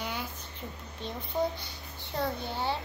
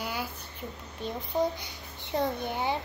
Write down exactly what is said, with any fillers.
Yeah, super beautiful. So yeah.